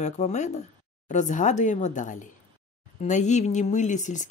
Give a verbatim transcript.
Аквамена розгадуємо далі. Наївні милі сільські